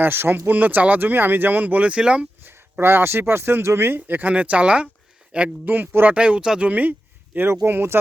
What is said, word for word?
সম্পূর্ণ চালা জমি। আমি যেমন বলেছিলাম প্রায় আশি পার্সেন্ট জমি এখানে চালা, একদম পুরাটাই উঁচা জমি। এরকম উঁচা